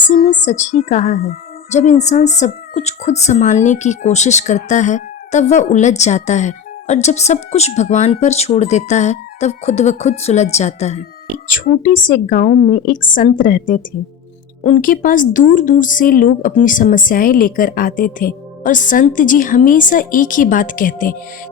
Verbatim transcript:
किसी ने सच ही कहा है, जब इंसान सब कुछ खुद संभालने की कोशिश करता है तब वह उलझ जाता है, और जब सब कुछ भगवान पर छोड़ देता है तब खुद व खुद सुलझ जाता है। एक छोटे से गांव में एक संत रहते थे। उनके पास दूर दूर से लोग अपनी समस्याएं लेकर आते थे और संत जी हमेशा एक ही बात कहते